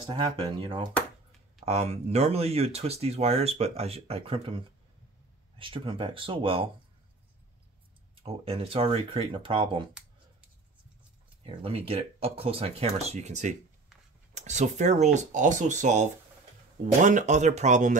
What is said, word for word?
to happen, you know. Um, normally you would twist these wires, but I, I crimped them, I stripped them back so well. Oh, and it's already creating a problem. Here, let me get it up close on camera so you can see. So fair rolls also solve one other problem that